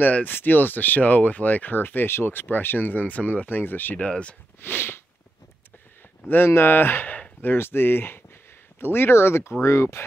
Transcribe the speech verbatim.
that steals the show with like her facial expressions and some of the things that she does. Then uh, there's the the leader of the group.